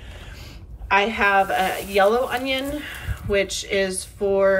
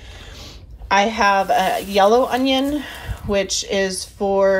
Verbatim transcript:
I have a yellow onion, which is for